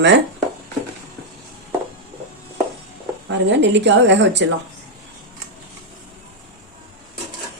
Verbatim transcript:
பாருங்க, நெல்லிக்காவை வேக வச்சிடலாம்.